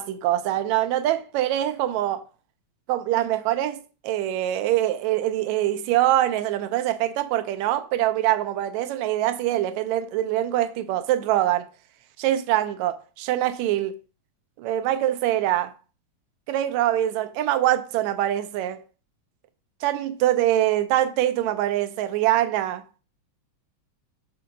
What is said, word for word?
básico, o sea, no, no te esperes como, como las mejores eh, edi- ediciones o los mejores efectos, porque no, pero mira, como para que te des una idea así, el efe- el elenco es tipo Seth Rogen, James Franco, Jonah Hill, eh, Michael Cera, Craig Robinson, Emma Watson aparece, Channing Tatum aparece, Rihanna.